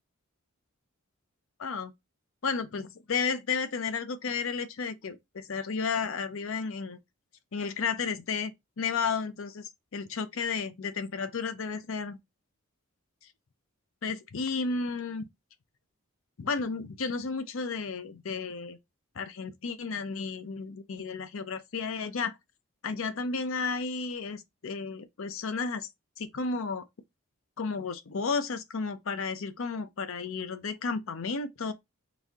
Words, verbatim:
Wow. Bueno, pues debe, debe tener algo que ver el hecho de que pues arriba, arriba en, en, en el cráter esté nevado, entonces el choque de, de temperaturas debe ser, pues, y mm, bueno, yo no sé mucho de, de Argentina ni, ni de la geografía de allá. Allá también hay este, pues zonas así como, como boscosas, como para decir, como para ir de campamento.